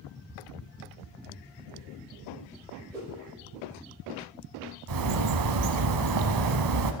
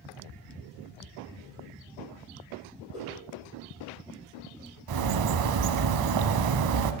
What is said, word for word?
(no speech)